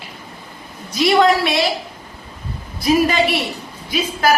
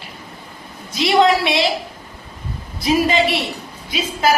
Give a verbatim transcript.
जीवन में जिंदगी जिस तरह